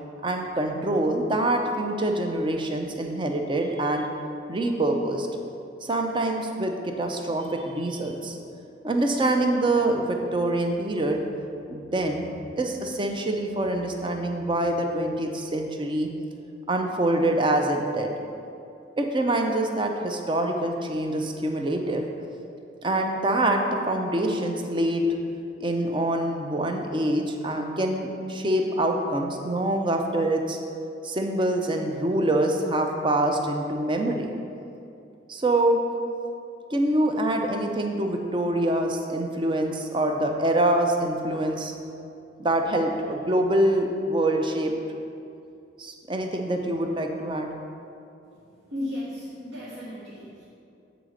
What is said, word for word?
and control that future generations inherited and repurposed, sometimes with catastrophic results. Understanding the Victorian period, then, is essentially for understanding why the twentieth century unfolded as it did. It reminds us that historical change is cumulative and that the foundations laid in on one age uh, can shape outcomes long after its symbols and rulers have passed into memory. So, can you add anything to Victoria's influence or the era's influence that helped a global world shaped? Anything that you would like to add? Yes, definitely.